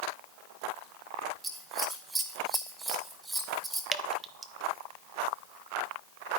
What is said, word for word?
(no speech)